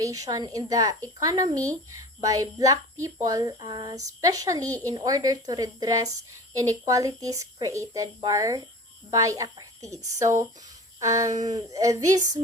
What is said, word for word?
in the economy by Black people, uh, especially in order to redress inequalities created by, by apartheid. So, um, this